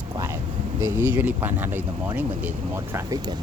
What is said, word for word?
Quiet. They usually panhandle in the morning when there's more traffic and